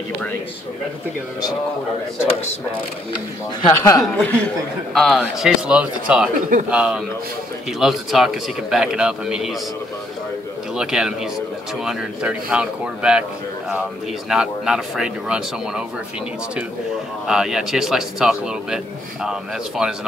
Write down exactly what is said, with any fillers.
He brings. I don't think I've ever seen a quarterback talk smack. What do you think? Uh, Chase loves to talk. Um, he loves to talk because he can back it up. I mean, he's. You look at him; he's a two hundred thirty pound quarterback. Um, he's not not afraid to run someone over if he needs to. Uh, yeah, Chase likes to talk a little bit. Um, that's fun as an